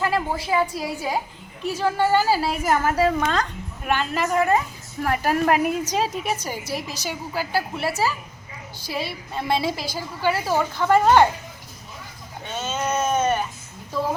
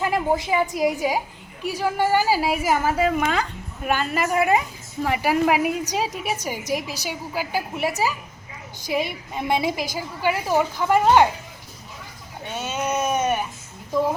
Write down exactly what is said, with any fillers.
এখানে বসে আছি এই যে কি জন্য জানেন, এই যে আমাদের মা রান্নাঘরে মাটন বানিয়েছে, ঠিক আছে। যেই প্রেশার কুকারটা খুলেছে সেই মানে প্রেশার কুকারে তো ওর খাবার হয়, তো